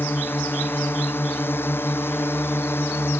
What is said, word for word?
(no speech)